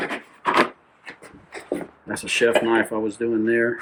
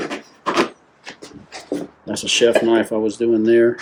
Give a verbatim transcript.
That's a chef knife I was doing there.